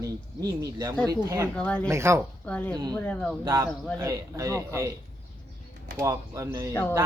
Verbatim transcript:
นี่มีมีดแหลมมีดแทงไม่เข้าดาบไอ้ไอ้ไอ้ปอกอันนี้ด